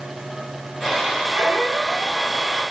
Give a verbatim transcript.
(no speech)